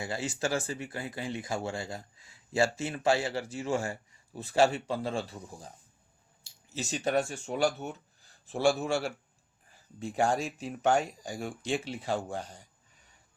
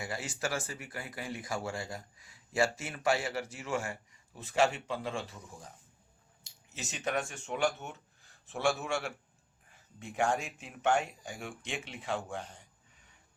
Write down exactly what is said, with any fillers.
रहेगा, इस तरह से भी कहीं कहीं लिखा हुआ रहेगा। या तीन पाई अगर जीरो है तो उसका भी पंद्रह धूर होगा। इसी तरह से सोलह धूर, सोलह धूर अगर बिकारी तीन पाई एक लिखा हुआ है